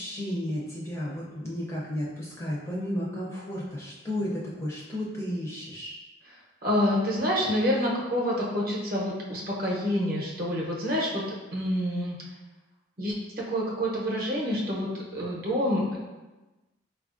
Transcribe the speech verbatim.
ощущение тебя вот никак не отпускает, помимо комфорта? Что это такое? Что ты ищешь? А, ты знаешь, наверно, какого-то хочется вот успокоения, что ли. Вот знаешь, вот, м, есть такое какое-то выражение, что вот, э, дом